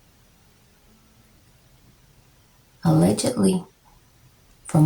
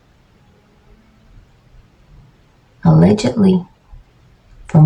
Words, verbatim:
Allegedly, from